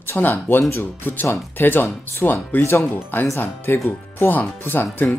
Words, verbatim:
천안, 원주, 부천, 대전, 수원, 의정부, 안산, 대구, 포항, 부산 등